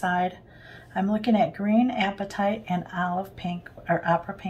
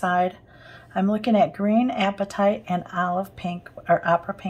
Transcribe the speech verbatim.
side. I'm looking at green apatite and olive pink or opera pink